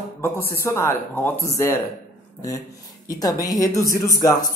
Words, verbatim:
uma concessionária, uma moto zero, né? E também reduzir os gastos.